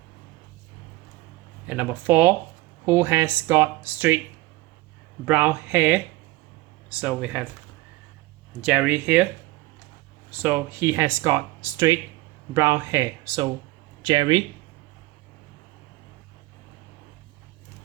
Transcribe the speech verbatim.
And number four, who has got straight brown hair? So we have Jerry here. So he has got straight brown hair. So Jerry.